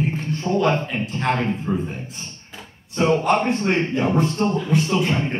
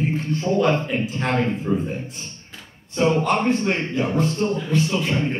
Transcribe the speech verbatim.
you control F and tabbing through things. So obviously, yeah, we're still we're still trying to get